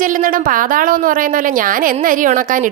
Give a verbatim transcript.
ചെല്ലുന്നിടം പാതാളം എന്ന് പറയുന്ന പോലെ ഞാൻ എന്നരി ഉണക്കാൻ